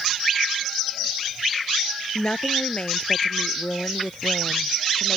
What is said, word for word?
Nothing remained but to meet ruin with ruin, to make